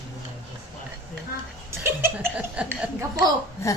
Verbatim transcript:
Gapo!